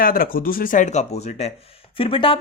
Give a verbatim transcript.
याद रखो दूसरी साइड का अपोजिट है। फिर बेटा आप